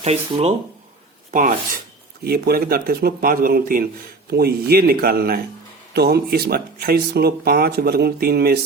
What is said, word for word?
अट्ठाईस दशमलव पांच, ये पूरा कितना अट्ठाईस दशमलव पांच वर्गमूल तीन, तो ये निकालना है। तो हम इस अट्ठाईस दशमलव पांच वर्गमूल तीन में